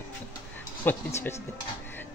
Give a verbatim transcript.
我就觉得。